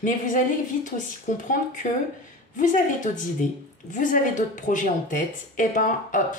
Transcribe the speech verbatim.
Mais vous allez vite aussi comprendre que vous avez d'autres idées, vous avez d'autres projets en tête, et ben hop,